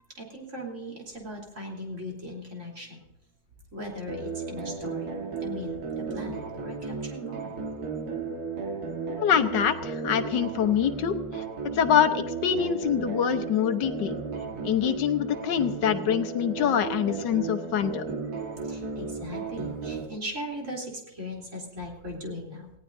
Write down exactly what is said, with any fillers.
I think for me, it's about finding beauty and connection, whether it's in a story, a meal, a plant, or a captured moment. I like that. I think for me too, it's about experiencing the world more deeply, engaging with the things that brings me joy and a sense of wonder. Exactly. And sharing those experiences like we're doing now.